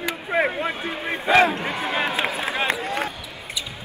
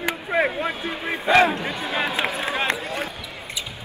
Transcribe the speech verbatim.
Field trick, one, two, three, bam. Get your matchups here, guys. Get your